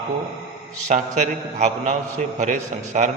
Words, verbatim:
को सांसारिक भावनाओं से भरे संसार